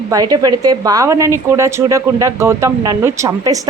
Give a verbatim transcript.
బయట పెడితే భావనని కూడా చూడకుండా గౌతమ్ నన్ను చంపేస్తాడు